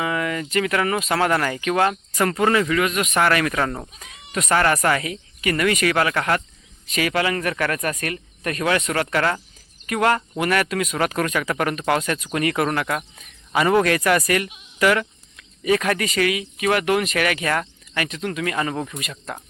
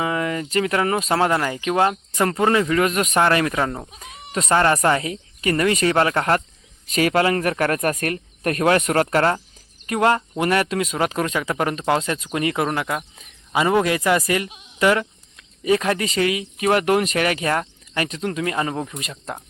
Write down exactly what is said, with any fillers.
जे मित्रांनो समाधान आहे किंवा संपूर्ण व्हिडिओ जो सार आहे मित्रांनो, तो सार असा आहे की नवीन शेळीपालक आहात, शेळीपालन जर करायचं असेल तर हिवाळ्यात सुरुवात करा किंवा उन्हाळ्यात तुम्ही सुरुवात करू शकता, परंतु पावसाळ्यात चुकूनही करू नका. अनुभव घ्यायचा असेल तर एखादी शेळी किंवा दोन शेळ्या घ्या आणि तिथून तुम्ही अनुभव घेऊ शकता.